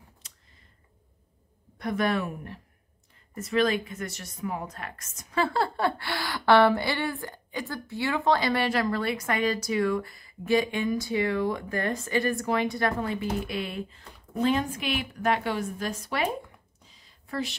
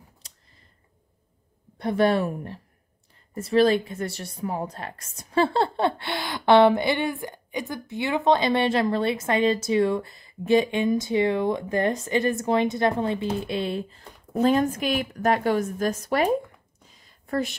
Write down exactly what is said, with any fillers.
Pavone. It's really because it's just small text. um, it is, it's a beautiful image. I'm really excited to get into this. It is going to definitely be a landscape that goes this way for sure.